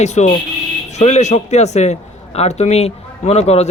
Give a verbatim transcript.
আইছো, শরীরে শক্তি আছে, আর তুমি মনে করো যে